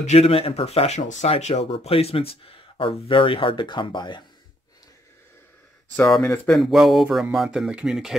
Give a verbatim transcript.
legitimate and professional Sideshow replacements are very hard to come by. So, I mean, it's been well over a month and the communication